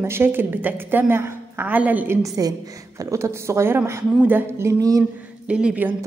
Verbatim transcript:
مشاكل بتجتمع على الإنسان. فالقطط الصغيرة محمودة لمين؟ للي بينتظر